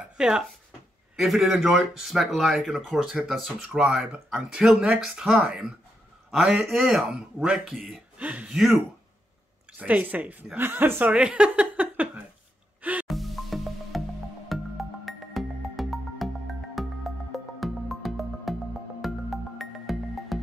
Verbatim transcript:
Yeah. If you did enjoy, smack a like and of course hit that subscribe. Until next time, I am Ricky. You stay, stay safe. Yeah. Sorry.